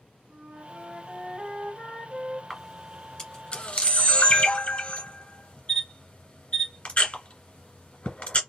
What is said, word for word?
(no speech)